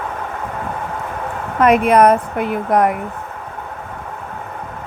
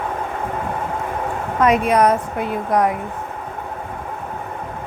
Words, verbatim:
ideas for you guys.